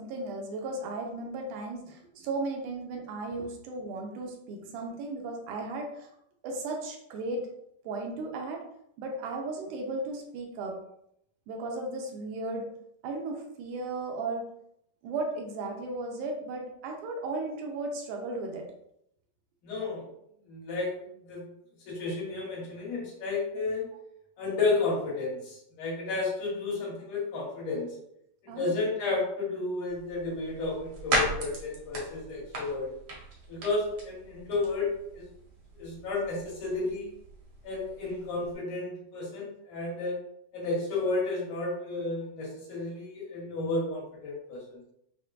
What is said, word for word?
something else, because I remember times, so many times when I used to want to speak something because I had a such great point to add, but I wasn't able to speak up because of this weird, I don't know, fear or what exactly was it, but I thought all introverts struggled with it. No, like the situation you're mentioning, it's like uh, underconfidence. Like it has to do something with confidence. It Oh, doesn't have to do with the debate of introvert versus versus extrovert, because an introvert is is not necessarily an inconfident person, and uh, an extrovert is not uh, necessarily an overconfident person.